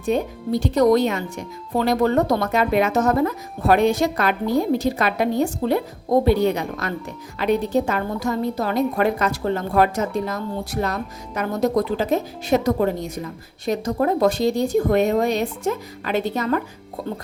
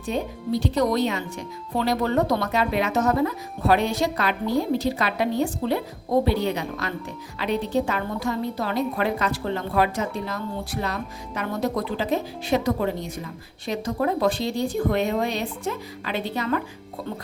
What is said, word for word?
যে মিঠিকে ওই আনছে, ফোনে বলল তোমাকে আর বেরাতে হবে না, ঘরে এসে কার্ড নিয়ে মিঠির কার্ডটা নিয়ে স্কুলে ও বেরিয়ে গেল আনতে। আর এদিকে তার মধ্যে আমি তো অনেক ঘরের কাজ করলাম, ঘর ঝাড় দিলাম, মুছলাম, তার মধ্যে কচুটাকে সেদ্ধ করে নিয়েছিলাম, সেদ্ধ করে বসিয়ে দিয়েছি, হয়ে হয়ে এসছে। আর এদিকে আমার